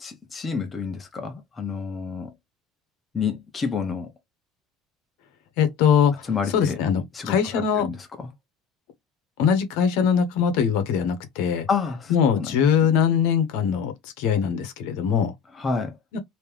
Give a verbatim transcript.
チチームというんですか、あの、に規模のえっと、集まりそうですね、あの、でに仕事会社されてるんのですか？同じ会社の仲間というわけではなくて、ああ、そもううなんですね。十何年間の付き合いなんですけれども、はい。な